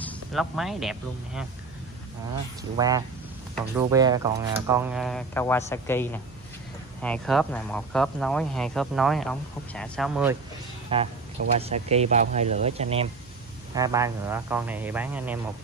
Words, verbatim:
lóc máy đẹp luôn nè ha. Đó, triệu ba. Còn Ruber còn con Kawasaki nè, hai khớp nè, một khớp nối, hai khớp nối, ống hút xả sáu mươi ha. Kawasaki bao hơi lửa cho anh em, hai ba ngựa. Con này thì bán anh em một